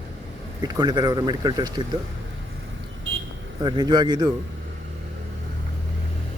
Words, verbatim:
ಇಟ್ಕೊಂಡಿದ್ದಾರೆ ಅವರ medical test ಇದ್ದು. ಆದರೆ ನಿಜವಾಗಿ ಇದು